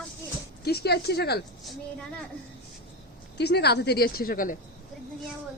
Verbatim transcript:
किसकी अच्छी शक्ल? मेरा ना। किसने कहा था तेरी अच्छी शक्ल है?